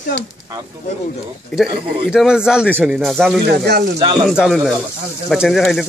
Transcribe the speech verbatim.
এটা এটার মধ্যে জাল দিছনি না জালুল জালুল জালুল না বাচ্চা খাইলে